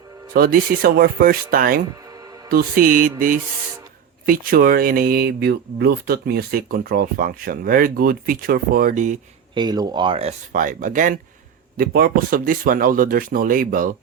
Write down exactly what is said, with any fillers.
So this is our first time to see this feature in a Bluetooth music control function. Very good feature for the Halo R S five. Again, the purpose of this one, although there's no label,